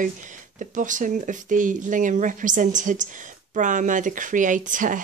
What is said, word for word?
The bottom of the lingam represented Brahma, the creator,